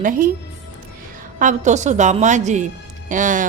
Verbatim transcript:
नहीं। अब तो सुदामा जी